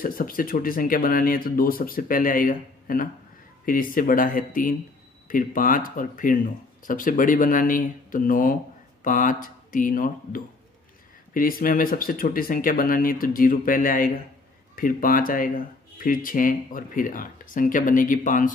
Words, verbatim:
सबसे छोटी संख्या बनानी है तो दो सबसे पहले आएगा, है ना। फिर इससे बड़ा है तीन, फिर पाँच और फिर नौ। सबसे बड़ी बनानी है तो नौ, पाँच, तीन और दो। फिर इसमें हमें सबसे छोटी संख्या बनानी है तो जीरो पहले आएगा, फिर पाँच आएगा, फिर छः और फिर आठ। संख्या बनेगी पाँच सौ।